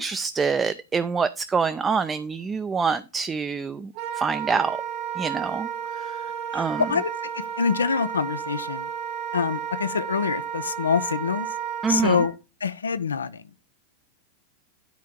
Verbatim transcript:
interested in what's going on and you want to find out, you know? Well, I would Um say if in a general conversation, um, like I said earlier, it's those small signals. Mhm. So, the head nodding